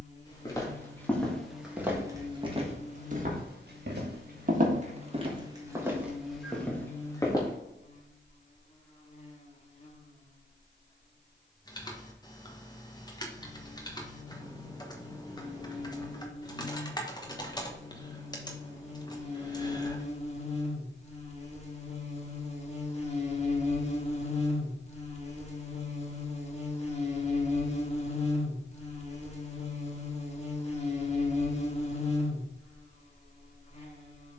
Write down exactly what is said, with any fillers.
(no speech)